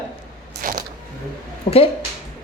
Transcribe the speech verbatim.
Okay?